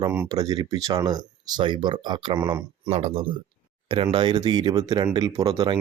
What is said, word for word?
പ്രചരണം പ്രചരിപ്പിച്ചാണ് സൈബർ ആക്രമണം നടന്നത്. രണ്ടായിരത്തി ഇരുപത്തിരണ്ടിൽ പുറത്തിറങ്ങിയ